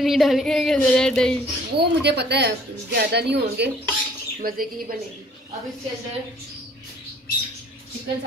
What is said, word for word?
नहीं डाली, वो मुझे पता है ज्यादा नहीं होंगे, मजे की ही बनेगी। अब इसके अंदर चिकन